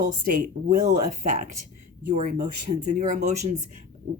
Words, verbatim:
state will affect your emotions, and your emotions